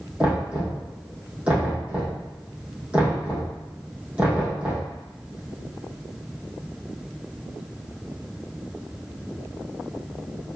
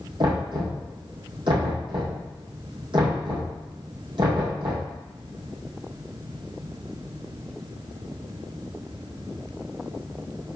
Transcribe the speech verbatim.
(no speech)